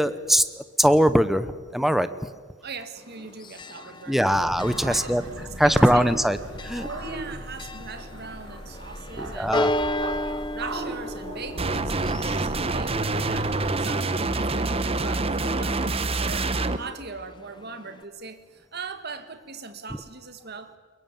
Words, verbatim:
Tower Burger. Am I right? Oh yes, you, you do get Tower Burger. Yeah, which has that hash brown inside. Oh yeah, hash, hash brown and sauces and uh, rashers and bacon. Heartier or more warm, but they say, uh, but put me some sausages as well.